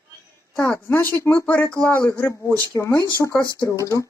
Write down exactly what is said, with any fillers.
Так, значить, ми переклали грибочки в меншу кастрюлю.